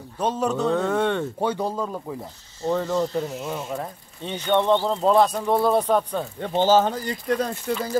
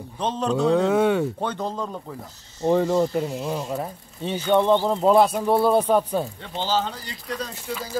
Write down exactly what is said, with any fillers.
Dollarda o'ynaydi. Qo'y dollarla qo'ylar. O'yla o'tirmang, o'yini qara. Inshaalloh buni bolasini dollarga sotsin. E bolasini ikkitadan uchtadanga